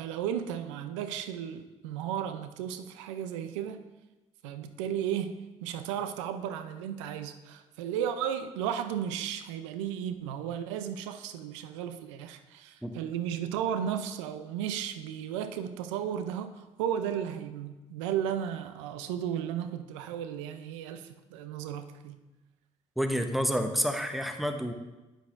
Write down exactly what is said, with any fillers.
فلو انت ما عندكش المهارة انك توصف حاجة زي كده، فبالتالي ايه مش هتعرف تعبر عن اللي انت عايزه. فالاي اي لوحده مش هيبقى ليه قيمة، هو لازم شخص اللي بيشغله في الاخر. فاللي مش بيطور نفسه او مش بيواكب التطور ده هو ده اللي هيموت. ده اللي انا اقصده واللي انا كنت بحاول يعني ايه الفت نظرك ليه. وجهة نظرك صح يا احمد،